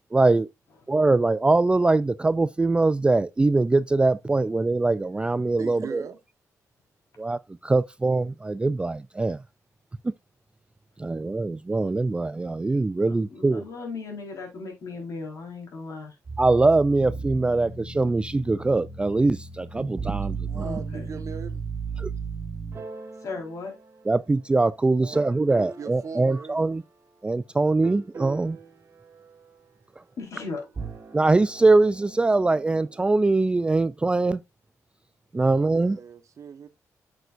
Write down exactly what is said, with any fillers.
Like, or like all of like the couple females that even get to that point where they like around me a little bit, Yeah. where I could cook for them, like they be like, damn. Like, what is wrong? They be like, yo, you really cool. I love me a nigga that could make me a meal. I ain't gonna lie. I love me a female that could show me she could cook at least a couple times. Um, okay. You're married? Sir, what? That P T R cool as hell. Who that? Antony? Antony? Oh. Yeah. Nah, he's serious as hell. Like, Antony ain't playing. Know what I mean?